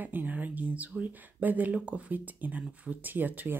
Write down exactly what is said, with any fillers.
ina rangi nzuri. By the look of it inanivutia tu.